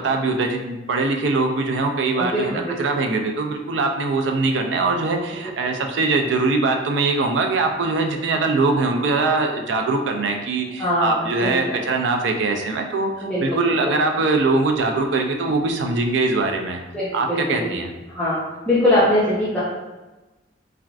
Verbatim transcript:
पता भी होता है जिन पढ़े-लिखे लोग भी जो हैं वो कई बार जो है ना बिल्कुल, कचरा फेंक देते हैं। तो बिल्कुल आपने वो सब नहीं करना है और जो है अ, सबसे ज ज़रूरी बात तो मैं ये कहूँगा कि आपको जो है जितने ज़्यादा लोग हैं उनको ज़्यादा जागरूक करना है कि आप हाँ, जो है बिल्कुल, कचरा ना फेंकें ऐसे में। तो बिल्कुल, बिल्कुल अगर आप लोगों को जागरूक करेंगे तो वो भी समझेंगे इस बारे में। बिल्कुल, आप क्या बिल्कुल। कहती हैं? हाँ, बिल्कुल आपने सही कहा।